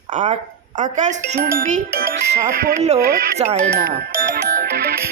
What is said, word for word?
আকাশচুম্বী সাফল্য চায় না।